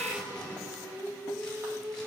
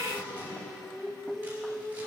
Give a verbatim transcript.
(no speech)